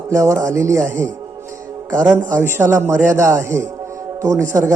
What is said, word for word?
आपल्यावर आलेली आहे, कारण आयुष्याला मर्यादा आहे. तो निसर्ग